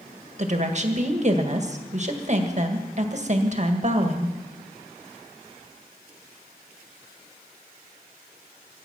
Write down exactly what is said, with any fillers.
The direction being given us, we should thank them at the same time bowing.